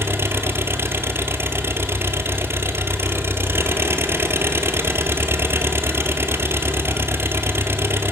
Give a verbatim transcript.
(no speech)